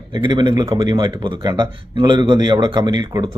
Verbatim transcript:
എഗ്രിമെന്റുകൾ കമ്പനിയുമായിട്ട് പുതുക്കേണ്ട. നിങ്ങളൊരു അവിടെ കമ്പനിയിൽ കൊടുത്തു